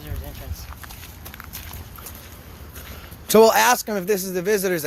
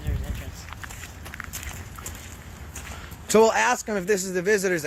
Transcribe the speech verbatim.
So we'll ask them if this is the visitors